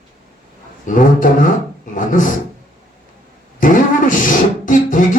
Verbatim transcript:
నూతన మనసు. దేవుడి శక్తి దిగి